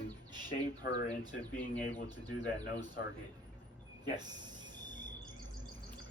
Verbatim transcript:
shape her into being able to do that nose target. Yes.